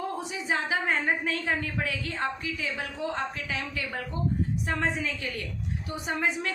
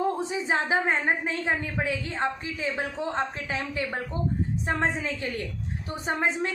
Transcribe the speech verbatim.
तो उसे ज़्यादा मेहनत नहीं करनी पड़ेगी आपकी टेबल को, आपके टाइम टेबल को समझने के लिए। तो समझ में